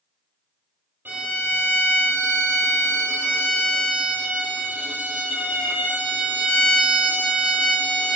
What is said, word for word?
(no speech)